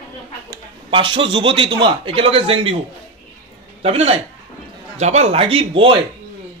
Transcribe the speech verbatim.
পাঁচশো যুৱতী তোমা একেলগে জেং বিহু যাবি না নাই যাবা লাগিবই